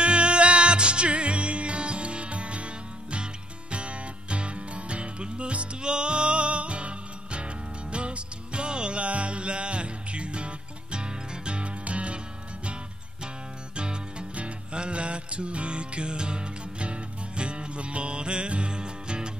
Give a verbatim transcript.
that stream. But most of all, most of all, I like you. I like to wake up in the morning